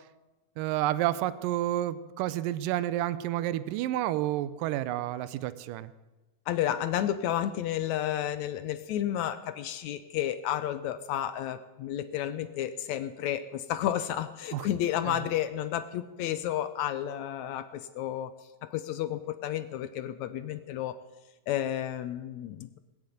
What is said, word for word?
Uhm, aveva fatto cose del genere anche magari prima o qual era la situazione? Allora, andando più avanti nel nel nel film capisci che Harold fa, uhm, letteralmente sempre questa cosa, quindi la Okay. madre non dà più peso al a questo a questo suo comportamento perché probabilmente lo ehm